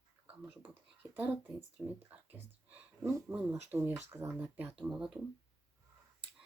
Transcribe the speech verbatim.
Яка може бути? Гітара та інструмент оркестру. Ну, ми налаштуємо, я ж сказала, на п'ятому ладу.